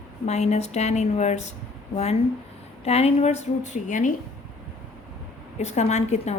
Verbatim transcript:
minus tan inverse one, tan inverse root three, यानी इसका मान कितना